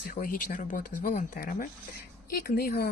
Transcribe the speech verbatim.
психологічна робота з волонтерами і книга